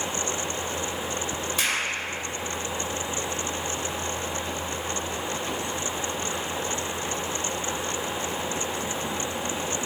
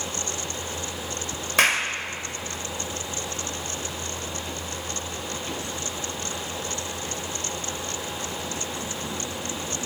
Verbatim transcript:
(no speech)